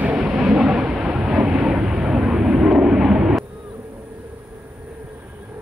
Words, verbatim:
(no speech)